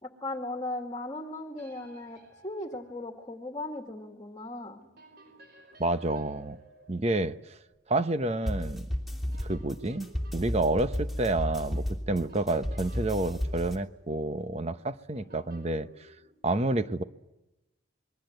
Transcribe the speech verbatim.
약간 너는 만 원 넘기면은 약 심리적으로 거부감이 드는구나. 맞아. 이게 사실은 그 뭐지? 우리가 어렸을 때야 뭐 그때 물가가 전체적으로 저렴했고 워낙 쌌으니까. 근데 아무리 그거